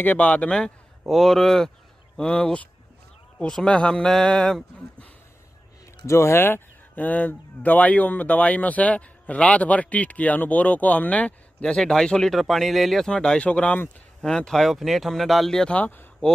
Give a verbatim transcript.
के बाद में और उस उसमें हमने जो है दवाइयों दवाई में से रात भर ट्रीट किया। अनुभोरों को हमने जैसे ढाई सौ लीटर पानी ले लिया, उसमें ढाई सौ ग्राम थायोफिनेट हमने डाल दिया था